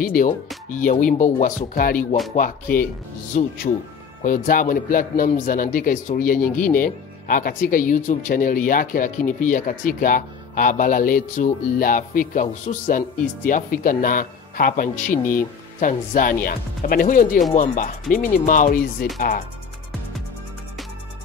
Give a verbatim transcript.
video ya wimbo wa Sukari wa kwake Zuchu. Kwa hiyo Diamond Platnumz anaandika historia nyingine katika YouTube channel yake, lakini pia katika bara letu la Afrika, hususan East Africa na hapa nchini Tanzania. Hapa ni huyo ndiyo mwamba. Mimi ni Mauri Z R.